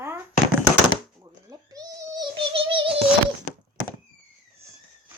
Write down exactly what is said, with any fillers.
몰래 삐삐삐삐.